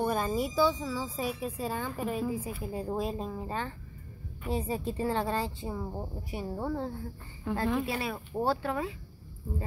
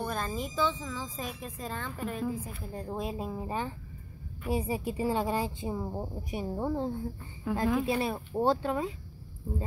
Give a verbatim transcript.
Granitos, no sé qué serán, pero uh-huh. él dice que le duelen, mira. Dice aquí tiene la gran chinduna. Uh-huh. Aquí tiene otro, ¿ves?